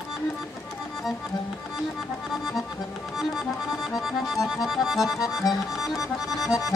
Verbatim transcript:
(no speech)